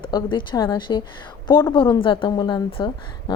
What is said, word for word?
अगदी छान असे पोट भरून जातं मुलांचं.